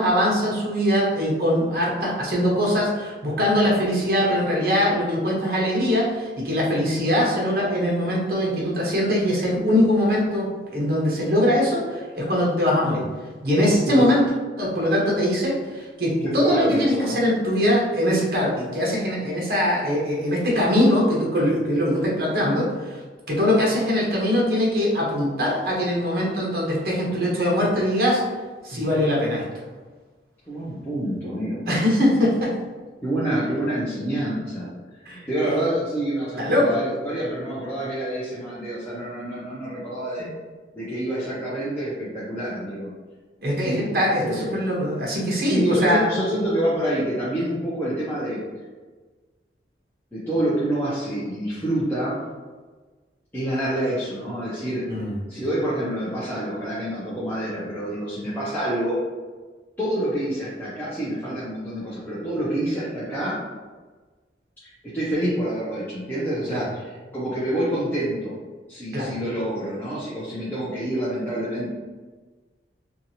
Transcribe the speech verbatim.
avanza en su vida eh, con harta, haciendo cosas, buscando la felicidad, pero en realidad lo que encuentras es alegría, y que la felicidad se logra en el momento en que tú trasciendes, y es el único momento en donde se logra eso, es cuando te vas a morir. Y en ese momento, por lo tanto, te dice que todo lo que tienes que hacer en tu vida, en ese, claro, que haces en, en, esa, en este camino que tú, que lo que estás planteando, que todo lo que haces en el camino tiene que apuntar a que en el momento en donde estés en tu lecho de muerte digas si valió la pena esto. Qué buen punto, amigo. qué, buena, qué buena enseñanza. Yo la verdad sí me acordaba de la historia, pero no me acordaba que era de ese man, o sea, no, no, no, no, no recordaba de, de que iba exactamente. Espectacular, amigo. Este está súper loco, así que sí, sí, o sea... Yo siento que va por ahí, que también un poco el tema de, de todo lo que uno hace y disfruta es ganarle a eso, ¿no? Es decir, mm. si hoy, por ejemplo, me pasa algo, claramente no toco madera, pero digo, si me pasa algo, todo lo que hice hasta acá, sí, me faltan un montón de cosas, pero todo lo que hice hasta acá, estoy feliz por haberlo hecho, ¿entiendes? O sea, como que me voy contento si, claro. si lo logro, ¿no? Si, o si me tengo que ir, lamentablemente.